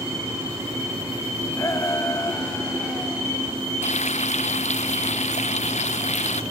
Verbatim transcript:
(no speech)